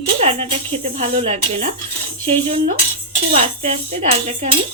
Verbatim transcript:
কিন্তু রান্নাটা খেতে ভালো লাগবে না, সেই জন্য খুব আস্তে আস্তে ডালটাকে আমি